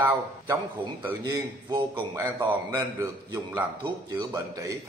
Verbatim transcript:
cao, chống khuẩn tự nhiên vô cùng an toàn nên được dùng làm thuốc chữa bệnh trĩ.